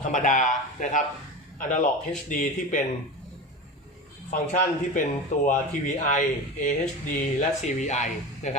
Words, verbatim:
ธรรมดานะครับ Analog เอช ดี ที่เป็นฟังก์ชันที่เป็นตัว ที วี ไอ เอ เอช ดี และ ซี วี ไอ นะครับ